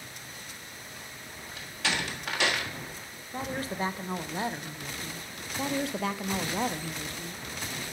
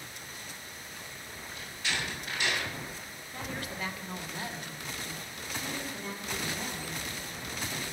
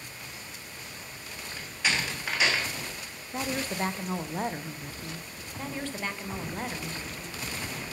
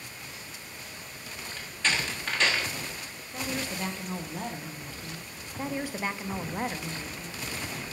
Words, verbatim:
That here's the back of an old letter. That here's the back of an old letter.